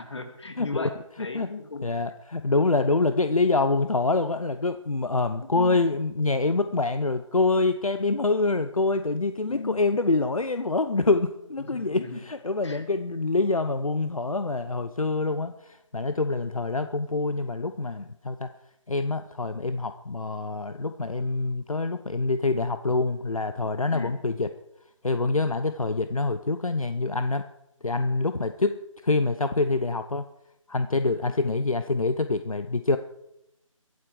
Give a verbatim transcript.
Như vậy, đấy, không Yeah, đúng là đúng là cái lý do muôn thuở luôn á, là cứ, ừm, ờm, "Cô ơi, nhà em mất mạng rồi, cô ơi, cam em hư rồi, cô ơi, tự nhiên cái mic của em nó bị lỗi, em mở hông được." Nó cứ vậy, đúng là những cái lý do mà muôn thuở mà hồi xưa luôn á. Mà nói chung là thời đó cũng vui, nhưng mà lúc mà, sao ta, em á, thời mà em học, ờ, lúc mà em tới lúc mà em đi thi đại học luôn là thời đó nó vẫn À. bị dịch. Em vẫn nhớ mãi cái thời dịch đó hồi trước á nha, như anh á, thì anh lúc mà trước khi mà sau khi thi đại học á, anh sẽ được anh sẽ nghĩ gì? Anh sẽ nghĩ tới việc mà đi chơi.